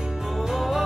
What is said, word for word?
(no speech)